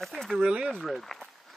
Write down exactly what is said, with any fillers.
I think it really is red.